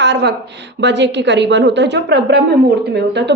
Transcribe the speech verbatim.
चार वक्त बजे के करीबन होता है, जो ब्रह्म मुहूर्त में होता है। तो